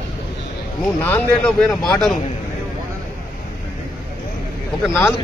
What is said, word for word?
నువ్వు నాందేడ్లో పోయిన మాటలు ఒక నాలుగు